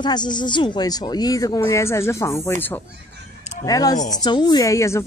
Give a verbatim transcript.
它是是入会错，一这个也算是放会错。来了周五月也是。